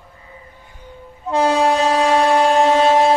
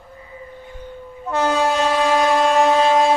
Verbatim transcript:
Oh.